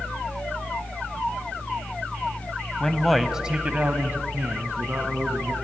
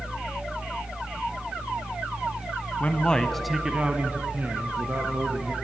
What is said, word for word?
When liked, take it out in hands without loading it.